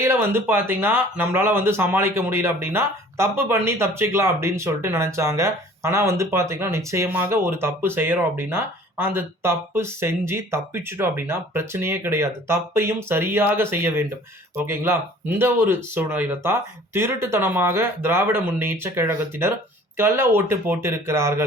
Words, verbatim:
வந்து பார்த்தீங்கன்னா நம்மளால் வந்து சமாளிக்க முடியல அப்படின்னா தப்பு பண்ணி தப்பிச்சிக்கலாம் அப்படின்னு சொல்லிட்டு நினச்சாங்க. ஆனால் வந்து பார்த்தீங்கன்னா நிச்சயமாக ஒரு தப்பு செய்கிறோம் அப்படின்னா அந்த தப்பு செஞ்சு தப்பிச்சிட்டோம் அப்படின்னா பிரச்சனையே கிடையாது. தப்பையும் சரியாக செய்ய வேண்டும். ஓகேங்களா? இந்த ஒரு சூழ்நிலையில தான் திருட்டுத்தனமாக திராவிட முன்னேற்ற கழகத்தினர் கள்ள ஓட்டு போட்டு இருக்கிறார்கள்.